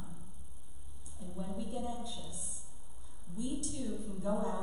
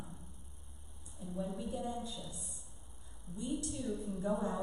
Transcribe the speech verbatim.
And when we get anxious, we too can go out